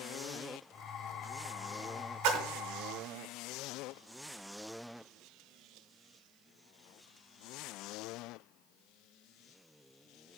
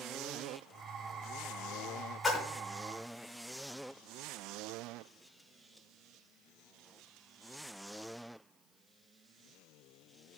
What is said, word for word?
(no speech)